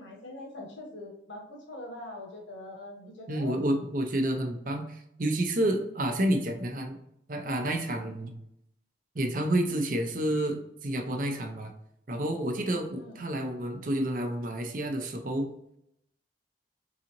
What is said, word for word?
买一个那一场确实蛮不错的吧？我觉得，你觉嗯，我得？我我觉得很棒，尤其是啊，像你讲的他那啊那一场演唱会之前是新加坡那一场吧，然后我记得我嗯他来我们周杰伦来我们马来西亚的时候。